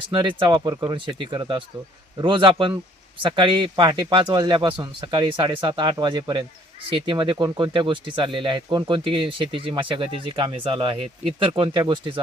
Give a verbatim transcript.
मशिनरीजचा वापर करून शेती करत असतो. रोज आपण सकाळी पहाटे पाच वाजल्यापासून सकाळी साडेसात आठ वाजेपर्यंत शेतीमध्ये कोणकोणत्या गोष्टी चाललेल्या आहेत, कोणकोणती शेतीची मशागतीची कामे चालू आहेत, इतर कोणत्या गोष्टी